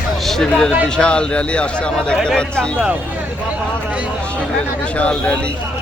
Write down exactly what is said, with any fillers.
শিবিরের বিশাল র্যালি আসছে আমরা দেখতে পাচ্ছি, শিবিরের বিশাল র্যালি।